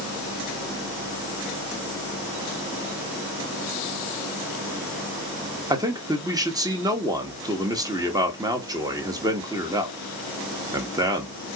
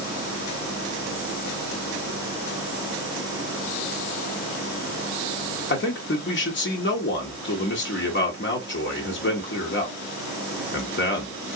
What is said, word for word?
I think that we should see no one till the mystery about Mountjoy has been cleared up. And then